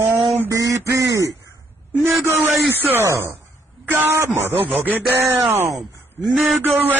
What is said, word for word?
On B P, nigga racer, God motherfucking damn, nigga racer.